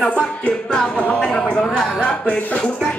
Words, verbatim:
เราbắt kịp tao và hôm nay là mày còn ra rap về tao cũng cắt